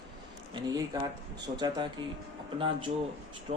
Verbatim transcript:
मैंने ये कहा सोचा था कि अपना जो